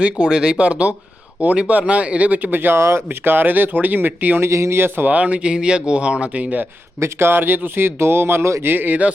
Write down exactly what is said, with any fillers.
ਤੁਸੀਂ ਕੂੜੇ ਦਾ ਹੀ ਭਰ ਦਿਓ, ਉਹ ਨਹੀਂ ਭਰਨਾ। ਇਹਦੇ ਵਿੱਚ ਵਿਚਾਰ ਵਿਚਕਾਰ ਇਹਦੇ ਥੋੜ੍ਹੀ ਜਿਹੀ ਮਿੱਟੀ ਆਉਣੀ ਚਾਹੀਦੀ ਹੈ, ਸਵਾਹ ਆਉਣੀ ਚਾਹੀਦੀ ਹੈ, ਗੋਹਾ ਆਉਣਾ ਚਾਹੀਦਾ। ਵਿਚਕਾਰ ਜੇ ਤੁਸੀਂ ਦੋ ਮੰਨ ਲਓ ਜੇ ਇਹਦਾ